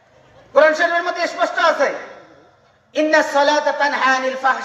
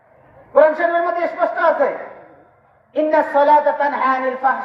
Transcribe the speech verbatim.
কোরআন শরীফের মধ্যে স্পষ্ট আছে, ইন্নাস সালাতা তানহা আনিল ফাহশা